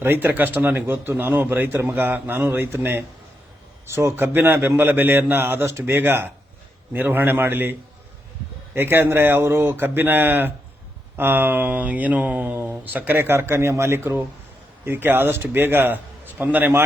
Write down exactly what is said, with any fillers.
ರೈತರ ಕಷ್ಟ ನನಗೆ ಗೊತ್ತು. ನಾನು ಒಬ್ಬ ರೈತರ ಮಗ, ನಾನು ರೈತನೇ. ಸೊ ಕಬ್ಬಿನ ಬೆಂಬಲ ಬೆಲೆಯನ್ನು ಆದಷ್ಟು ಬೇಗ ನಿರ್ವಹಣೆ ಮಾಡಲಿ. ಏಕೆಂದರೆ ಅವರು ಕಬ್ಬಿನ ಏನು ಸಕ್ಕರೆ ಕಾರ್ಖಾನೆಯ ಮಾಲೀಕರು ಇದಕ್ಕೆ ಆದಷ್ಟು ಬೇಗ ಸ್ಪಂದನೆ ಮಾಡಿ